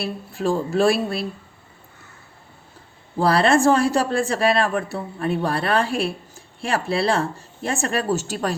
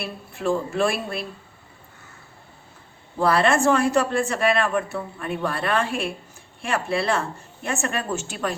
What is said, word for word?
Flow blowing wind. वारा जो आहे तो आपल्याला सगळ्यांना आवडतो आणि वारा आहे हे आपल्याला या सगळ्या गोष्टी पाहिजे